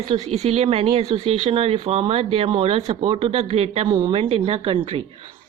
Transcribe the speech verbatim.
इसीलिए many association और reformer there moral support to the greater movement in the country.